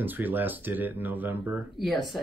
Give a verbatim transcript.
Since we last did it in November? Yes.